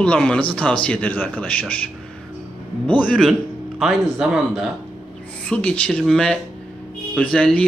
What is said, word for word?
kullanmanızı tavsiye ederiz arkadaşlar. Bu ürün aynı zamanda su geçirme özelliği